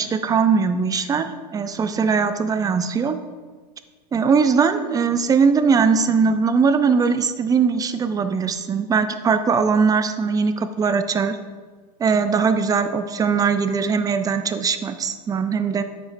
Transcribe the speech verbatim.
işte kalmıyor bu işler. E, sosyal hayata da yansıyor. E, o yüzden e, sevindim yani senin adına. Umarım hani böyle istediğin bir işi de bulabilirsin. Belki farklı alanlar sana yeni kapılar açar. E, daha güzel opsiyonlar gelir hem evden çalışma açısından hem de